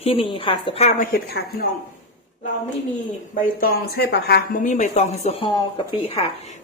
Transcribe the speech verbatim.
ที่นี่ค่ะสภาพมาเฮ็ดค่ะพี่น้องเราไม่มีใบตองใช่ปะคะไม่มีใบตองให้สห่อกะปิค่ะ